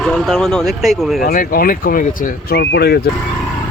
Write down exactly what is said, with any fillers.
জল তার মধ্যে অনেকটাই কমে গেছে, অনেক অনেক কমে গেছে, জল পড়ে গেছে।